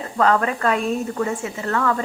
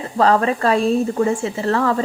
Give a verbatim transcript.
அவரைக்காயும் இது கூட சேர்த்துடலாம். அவரை